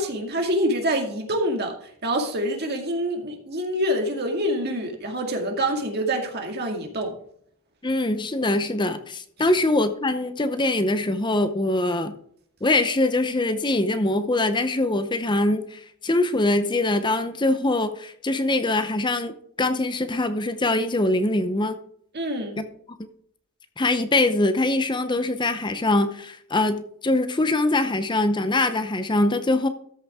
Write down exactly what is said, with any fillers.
琴它是一直在移动的，然后随着这个音音乐的这个韵律，然后整个钢琴就在船上移动。嗯，是的，是的。当时我看这部电影的时候，我我也是就是记忆已经模糊了，但是我非常清楚的记得，当最后就是那个海上钢琴师，他不是叫一九零零吗？嗯他一辈子，他一生都是在海上，呃，就是出生在海上，长大在海上，到最后。